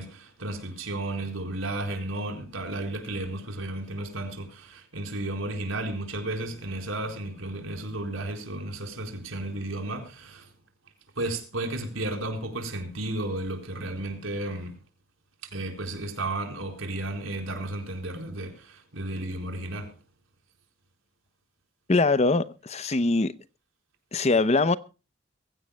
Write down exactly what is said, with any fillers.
transcripciones, doblaje, ¿no? La Biblia que leemos pues obviamente no está en su, en su idioma original, y muchas veces en, esas, en esos doblajes o en esas transcripciones de idioma pues puede que se pierda un poco el sentido de lo que realmente eh, pues estaban o querían eh, darnos a entender desde, desde el idioma original. Claro, si, si hablamos